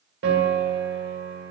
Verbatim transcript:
(no speech)